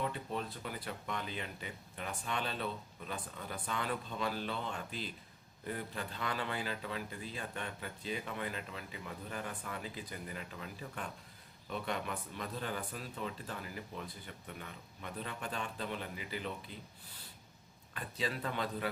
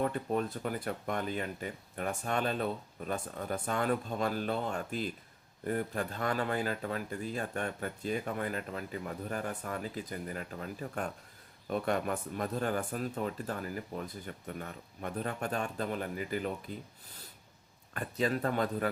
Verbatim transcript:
తోటి పోల్చుకొని చెప్పాలి అంటే రసాలలో రస రసానుభవంలో అతి ప్రధానమైనటువంటిది అత ప్రత్యేకమైనటువంటి మధుర రసానికి చెందినటువంటి ఒక ఒక మస్ మధుర రసంతో దానిని పోల్చి చెప్తున్నారు. మధుర పదార్థములన్నిటిలోకి అత్యంత మధుర